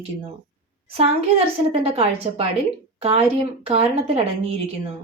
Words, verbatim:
സാഖ്യദർശനത്തിന്റെ കാഴ്ചപ്പാടിൽ കാര്യം കാരണത്തിൽ അടങ്ങിയിരിക്കുന്നു.